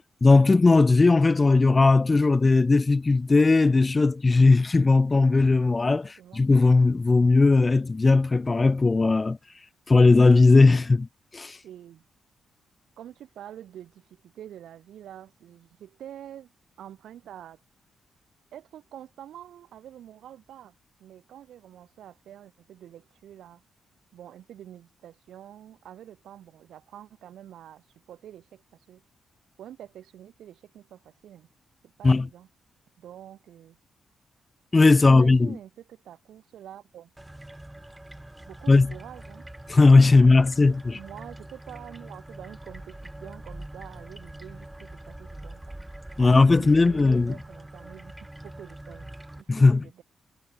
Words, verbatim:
Dans toute notre vie, en fait, on- il y aura toujours des difficultés, des choses qui, qui vont tomber le moral. Du coup, vaut, vaut mieux être bien préparé pour, euh, pour les aviser. Et comme tu parles de difficultés de la vie, là, j'étais empreinte à être constamment avec le moral bas. Mais quand j'ai commencé à faire un peu de lecture, là, bon, un peu de méditation, avec le temps, bon, j'apprends quand même à supporter l'échec parce que pour un perfectionniste, l'échec n'est pas facile, hein. C'est pas Ouais. évident. Donc, euh, Oui, ça, oui. j'imagine un peu que ta course là, bon, beaucoup Ouais. de courage, hein. Oui, merci. Moi, je peux pas me lancer dans une compétition comme ça avec l'idée juste que c'est parce que je suis un fan. Ouais, en fait, même, Si je veux euh, bien commencer à me dire, il faut que je fasse, il faut que je fasse.